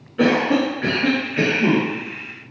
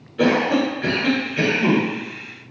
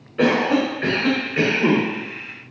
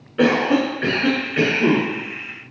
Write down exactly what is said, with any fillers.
(no speech)